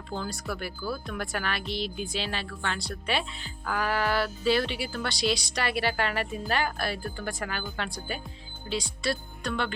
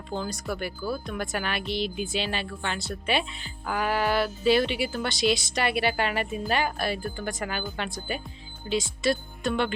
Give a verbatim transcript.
ಪೋಣಿಸ್ಕೋಬೇಕು. ತುಂಬ ಚೆನ್ನಾಗಿ ಡಿಸೈನಾಗೂ ಕಾಣಿಸುತ್ತೆ. ದೇವರಿಗೆ ತುಂಬ ಶ್ರೇಷ್ಠ ಆಗಿರೋ ಕಾರಣದಿಂದ ಇದು ತುಂಬ ಚೆನ್ನಾಗೂ ಕಾಣಿಸುತ್ತೆ. ನೋಡಿ ಎಷ್ಟು ತುಂಬ